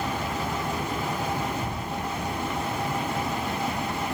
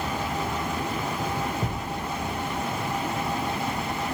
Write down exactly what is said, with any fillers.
(no speech)